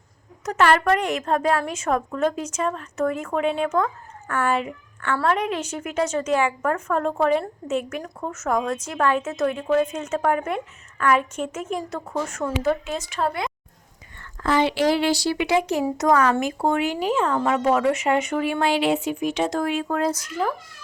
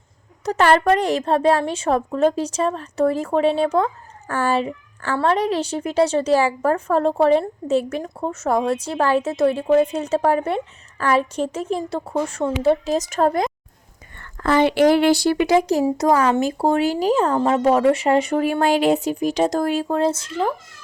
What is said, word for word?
তো তারপরে এইভাবে আমি সবগুলো পিঠা তৈরি করে নেব। আর আমার এই রেসিপিটা যদি একবার ফলো করেন দেখবেন খুব সহজেই বাড়িতে তৈরি করে ফেলতে পারবেন আর খেতে কিন্তু খুব সুন্দর টেস্ট হবে। আর এই রেসিপিটা কিন্তু আমি করিনি, আমার বড় শাশুড়ি মা এই রেসিপিটা তৈরি করেছিল।